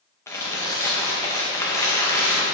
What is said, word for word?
(no speech)